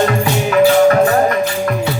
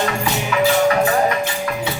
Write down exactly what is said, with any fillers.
(no speech)